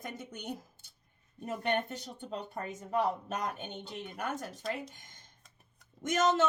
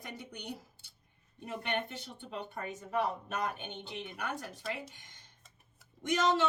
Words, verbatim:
authentically, you know, beneficial to both parties involved, not any jaded nonsense, right? We all know